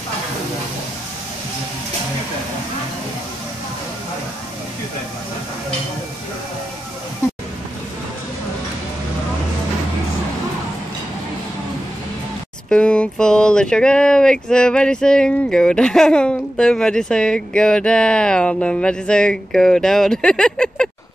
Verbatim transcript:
Spoonful of sugar makes the medicine go down, the medicine go down, the medicine go down.